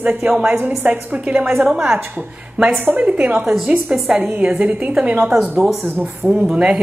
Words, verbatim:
Esse daqui é o mais unissex porque ele é mais aromático, mas como ele tem notas de especiarias, ele tem também notas doces no fundo, né?